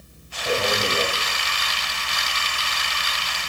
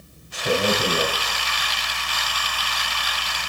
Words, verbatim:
to open it.